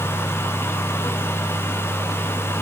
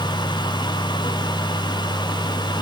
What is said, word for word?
(no speech)